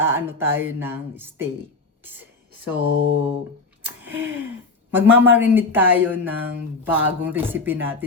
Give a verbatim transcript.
ano tayo ng steaks. So, magmamarinate tayo ng bagong recipe natin.